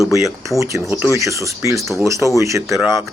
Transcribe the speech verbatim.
як Путін, готуючи суспільство, влаштовуючи теракт,